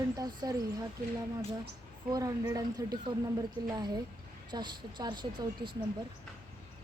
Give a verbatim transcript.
Sorry हा किल्ला माझा four hundred and thirty four number किल्ला आहे, चारशे चारशे चौतीस नंबर.